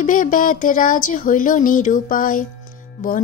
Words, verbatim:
ব্যাতরাজ হইল নিরুপায়।